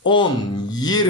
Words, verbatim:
on, yirmi